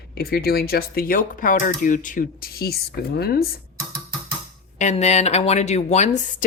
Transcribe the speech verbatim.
If you're doing just the yolk powder, do two teaspoons. And then I want to do one stick